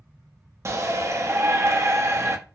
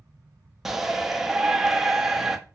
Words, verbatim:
(no speech)